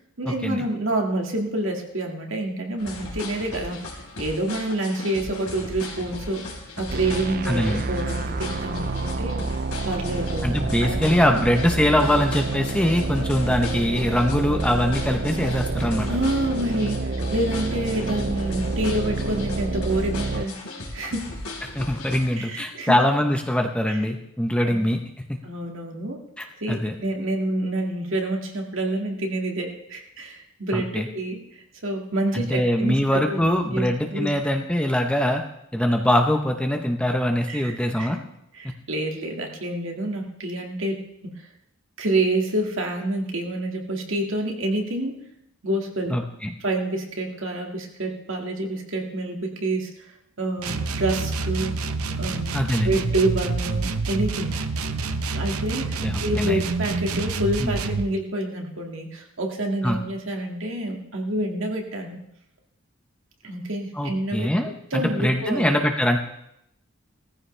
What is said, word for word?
ఇది ఓకే అండి. మనం నార్మల్ సింపుల్ రెసిపీ అనమాట. ఏంటంటే మనం తినేదే కదా! ఏదో మనం లంచ్ చేసి ఒక టూ త్రీ స్పూన్స్ ఆ క్రేవింగ్ అదేలెండి. పోవడానికి తింటాం కాబట్టి పర్లేదు. అంటే బేసికల్లీ ఆ బ్రెడ్ సేల్ అవ్వాలని చెప్పేసి కొంచెం దానికి రంగులు అవన్నీ కలిపేసి ఏసేస్తారనమాట. ఆ! మరి లేదంటే దాన్ని టీలో పెట్టుకొని తింటే ఎంత బోరింగ్ ఉంటది. బోరింగుంటది. చాలా మంది ఇష్టపడతారండి. ఇంక్లూడింగ్ మీ. అవునవును. సీ అదే. నేను నేను నాకు జ్వరం వచ్చినప్పుడల్లా నేను తినేది ఇదే. Bread okay. టీ. సో, మంచి అంటే మీ చట్నీస్ వరకు పెట్టుకొని బ్రెడ్ చేసుకొని తినేదంటే ఇలాగా ఏదన్నా బాగోకపోతేనే తింటారు అనేసి ఉద్దేశమా? లేదు లేదు. అట్లేం లేదు. నాకు టీ అంటే క్రేజ్, ఫ్యాన్ ఇంకేమైనా చెప్పొచ్చు. టీతోని anything goes well. Okay. Fine biscuit, కారా biscuit, Parle-G biscuit, milk Bikis, ఆహ్, రస్క్, ఆహ్, అదేలెండి. Bread bun anything. అయితే ఓకే. ఈ okay. Bread nice. Packet full packet మిగిలిపోయిందనుకోండి. ఒకసారి ఆ! నేనేం చేశానంటే అవి ఎండబెట్టాను. ఓకే. ఓకే. ఎండబెట్టి మొత్తం అంటే బ్రెడ్‌ని మిగిలిపోవాలి. ఎండబెట్టారా?